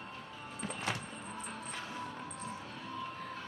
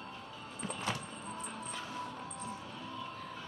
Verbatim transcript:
(no speech)